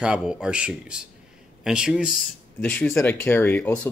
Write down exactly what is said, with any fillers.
travel are shoes. And shoes, the shoes that I carry also